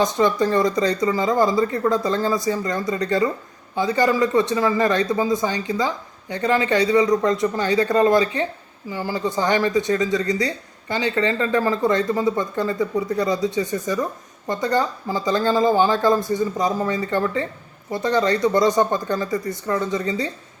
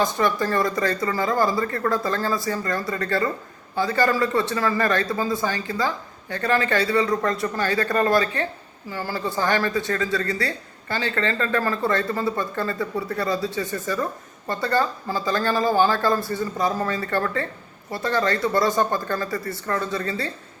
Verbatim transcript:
రాష్ట్ర వ్యాప్తంగా ఎవరైతే రైతులు ఉన్నారో వారందరికీ కూడా తెలంగాణ సీఎం రేవంత్ రెడ్డి గారు అధికారంలోకి వచ్చిన వెంటనే రైతు బంధు సాయం కింద ఎకరానికి ఐదు వేల రూపాయల చొప్పున ఐదు ఎకరాల వారికి మనకు సహాయం అయితే చేయడం జరిగింది. కానీ ఇక్కడ ఏంటంటే మనకు రైతు బంధు పథకాన్ని అయితే పూర్తిగా రద్దు చేసేశారు. కొత్తగా మన తెలంగాణలో వానాకాలం సీజన్ ప్రారంభమైంది కాబట్టి కొత్తగా రైతు భరోసా పథకాన్ని అయితే తీసుకురావడం జరిగింది.